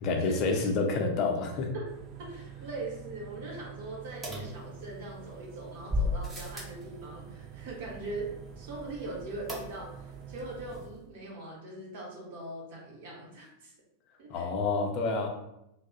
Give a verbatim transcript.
感觉随时都看得到嘛。类似，我就想说，在一个小镇这样走一走，然后走到比较暗的地方，感觉说不定有机会遇到，结果就、嗯、没有啊，就是到处都长一样这样子。哦，对啊，